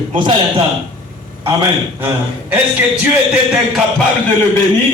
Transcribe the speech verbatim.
Amen. Est-ce que Dieu était incapable de le bénir?